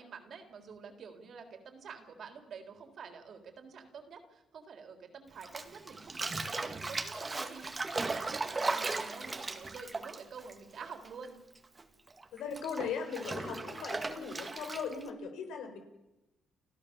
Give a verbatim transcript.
may mắn đấy, mặc dù là kiểu như là cái tâm trạng của bạn lúc đấy nó không phải là ở cái tâm trạng tốt nhất, không phải là ở cái tâm thái tốt nhất, mình không phải là nó cái câu mà mình đã học luôn. Thực ra cái câu đấy á, mình còn học không phải là không ngủ trong lâu, nhưng mà kiểu ít ra là mình